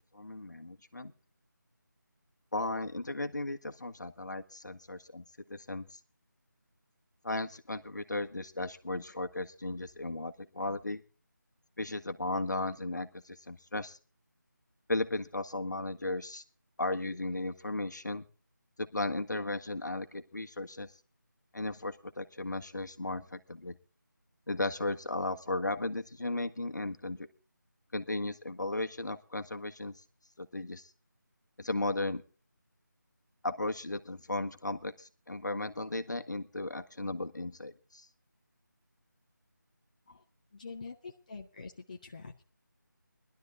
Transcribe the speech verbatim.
Performing management. By integrating data from satellites, sensors, and citizens, science contributors, these dashboards forecast changes in water quality, species abundance, and ecosystem stress. Philippines coastal managers are using the information to plan intervention, allocate resources, and enforce protection measures more effectively. The dashboards allow for rapid decision making and con- continuous evaluation of conservation s- strategies. It's a modern approach that transforms complex environmental data into actionable insights. Genetic diversity tracking.